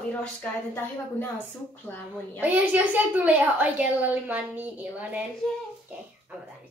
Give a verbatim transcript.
Roskaa jätetään hyvä, kun nää on suklaamunia. Oi jos, jos sieltä tulee ihan oikealla limaan, niin iloinen. Okay, avataan nyt.